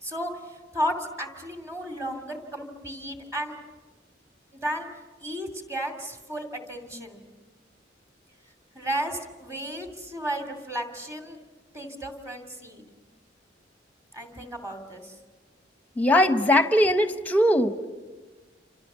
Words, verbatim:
So thoughts actually no longer compete, and then each gets full attention. Rest waits while reflection takes the front seat. I think about this. Yeah, exactly, and it's true.